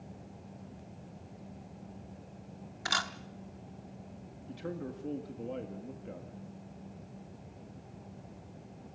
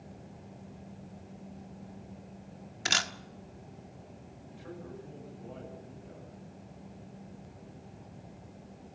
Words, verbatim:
He turned their fool to the light and looked at it.